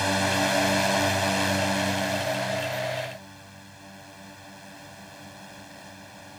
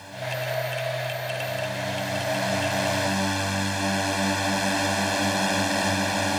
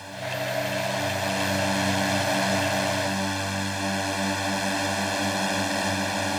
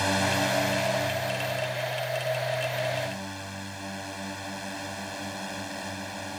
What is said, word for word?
(no speech)